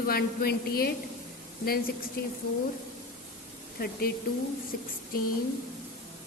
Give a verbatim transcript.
one twenty-eight, then sixty-four, thirty-two, sixteen,